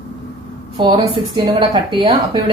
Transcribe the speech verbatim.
ഫോറും സിക്സ്റ്റീനും കൂടെ കട്ട് ചെയ്യാം. അപ്പൊ ഇവിടെ